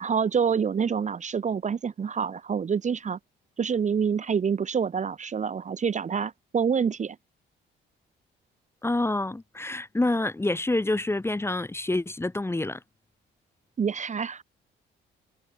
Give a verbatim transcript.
然后就有那种老师跟我关系很好，然后我就经常就是明明他已经不是我的老师了，我还去找他问问题。哦，那也是就是变成学习的动力了。也还好。